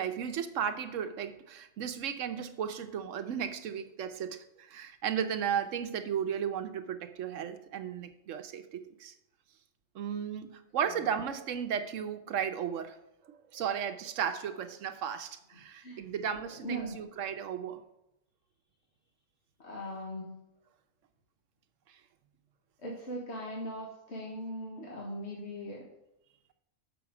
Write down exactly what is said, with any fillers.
life. You'll just party to like this week and just post it to uh, the next week. That's it. And within uh, things that you really wanted to protect your health and like your safety things. Um, what is the dumbest thing that you cried over? Sorry, I just asked you a question of fast. Like the dumbest things you cried over. Um, it's a kind of thing, uh, maybe